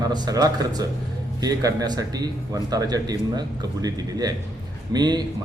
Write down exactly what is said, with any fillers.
सगळा खर्च हे करण्यासाठी वंताराच्या टीमनं कबुली दिलेली आहे. मी